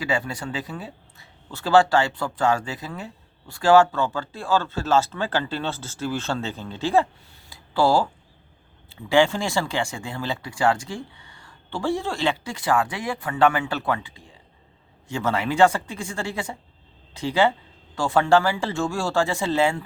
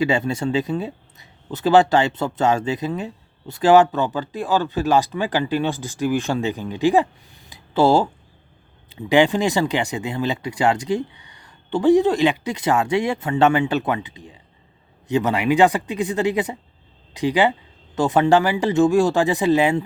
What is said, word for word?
की डेफिनेशन देखेंगे, उसके बाद टाइप्स ऑफ चार्ज देखेंगे, उसके बाद प्रॉपर्टी और फिर लास्ट में कंटिन्यूस डिस्ट्रीब्यूशन देखेंगे। ठीक है, तो डेफिनेशन कैसे दें हम इलेक्ट्रिक चार्ज की? तो भाई ये जो इलेक्ट्रिक चार्ज है ये एक फंडामेंटल क्वांटिटी है, ये बनाई नहीं जा सकती किसी तरीके से। ठीक है, तो फंडामेंटल जो भी होता है, जैसे लेंथ